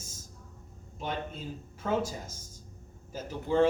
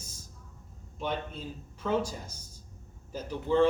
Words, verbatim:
but in protest that the world